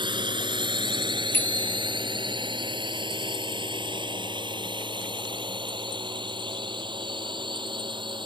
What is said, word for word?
(no speech)